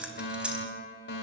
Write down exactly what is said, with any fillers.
(no speech)